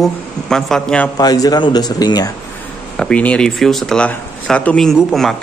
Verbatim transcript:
manfaatnya apa aja kan udah sering ya. Tapi ini review setelah satu minggu pemakaian.